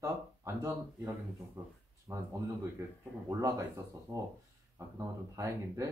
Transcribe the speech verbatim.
안전이라기는 좀 그렇지만 어느 정도 이렇게 조금 올라가 있었어서 아, 그나마 좀 다행인데